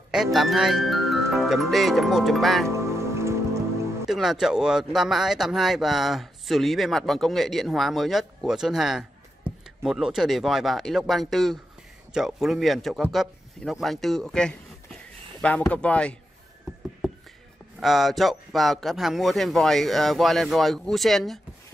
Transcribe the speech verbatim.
S tám mươi hai chấm D chấm một chấm ba, tức là chậu chúng ta mã S tám mươi hai và xử lý bề mặt bằng công nghệ điện hóa mới nhất của Sơn Hà. Một lỗ trở để vòi và inox ba không bốn, chậu polymer, chậu cao cấp inox ba không bốn, ok. Và một cặp vòi à, chậu và các hàng mua thêm vòi à, vòi là vòi Gusen nhé.